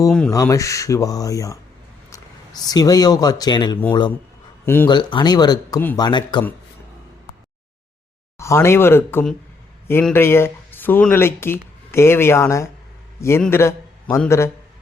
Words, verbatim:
ஓம் நம சிவாயா. சிவயோகா சேனல் மூலம் உங்கள் அனைவருக்கும் வணக்கம். அனைவருக்கும் இன்றைய சூழ்நிலைக்கு தேவையான எந்திர மந்திர